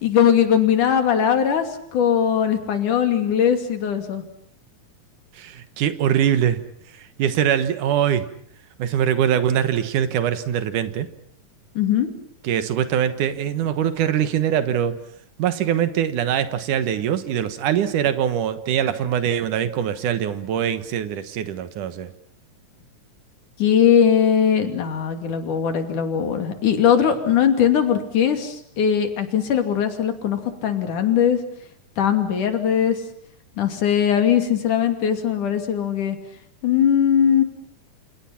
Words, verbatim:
Y como que combinaba palabras con español, inglés y todo eso. Qué horrible. Y ese era el... ¡Ay! Eso me recuerda a algunas religiones que aparecen de repente. Ujú. Que supuestamente... eh, no me acuerdo qué religión era, pero básicamente la nave espacial de Dios y de los aliens era como... Tenía la forma de una nave comercial de un Boeing siete treinta y siete, una cuestión así. Qué... No, qué locura, qué locura. Y lo otro, no entiendo por qué es... eh, ¿a quién se le ocurrió hacerlos con ojos tan grandes, tan verdes? No sé, a mí sinceramente eso me parece como que... mm,